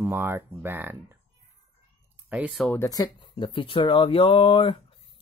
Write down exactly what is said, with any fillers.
mark band. Okay, so that's it. The feature of your